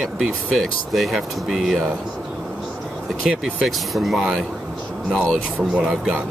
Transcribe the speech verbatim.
Can't be fixed. They have to be, uh, they can't be fixed from my knowledge, from what I've gotten.